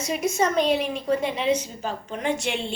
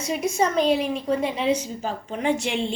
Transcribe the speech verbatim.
Sweet சமையல். இன்றைக்கி வந்து என்ன ரெசிபி பார்க்க போனால் ஜெல்லி.